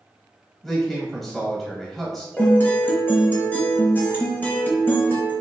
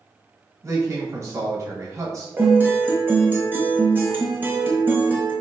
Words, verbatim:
They came from solitary huts.